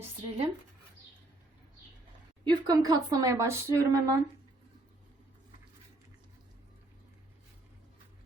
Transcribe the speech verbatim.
Birleştirelim. Yufkamı katlamaya başlıyorum hemen.